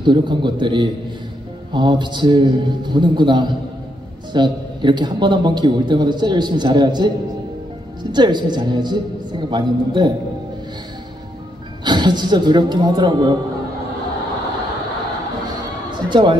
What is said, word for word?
노력한 것들이 아 빛을 보는구나. 진짜 이렇게 한 번 한 번 기회 올 때마다 진짜 열심히 잘해야지, 진짜 열심히 잘해야지 생각 많이 했는데 진짜 노력긴 하더라고요. 진짜 많이